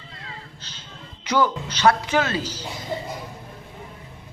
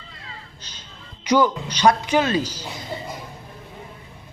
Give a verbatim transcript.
সাতচল্লিশ